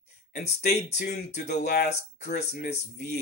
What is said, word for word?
And stay tuned to the last Christmas video.